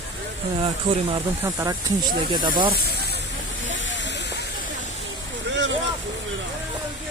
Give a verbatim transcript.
کاری مردم کم ترک قینش دیگه دبر